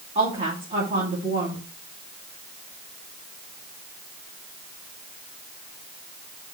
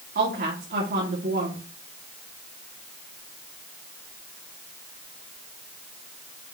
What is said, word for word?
All cats are fond of warmth.